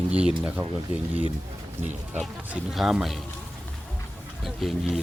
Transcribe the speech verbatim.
ยีนนะครับกางเกงยีนนี่ครับสินค้าใหม่กางเกงยี